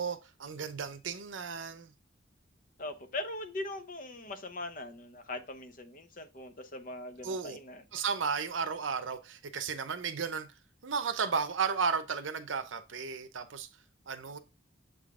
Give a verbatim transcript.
ang gandang tingnan. Opo, pero hindi naman pong masama na, no, na kahit paminsan-minsan pumunta sa mga ganung kainan. Masama yung araw-araw. Eh kasi naman may ganun, yung mga katrabaho, araw-araw talaga nagkakape. Tapos, ano,